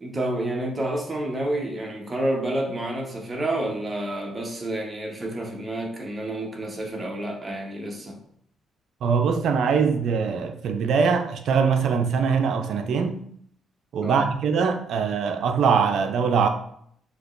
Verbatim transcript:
انت يعني انت اصلا ناوي يعني مقرر بلد معينة تسافرها، ولا بس يعني الفكرة في دماغك ان انا ممكن اسافر او لا يعني لسه؟ هو بص انا عايز آه، في البدايه اشتغل مثلا سنه هنا او سنتين، وبعد اه. كده آه، اطلع على دوله